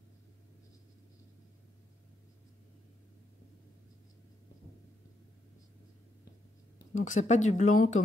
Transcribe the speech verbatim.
Donc c'est pas du blanc comme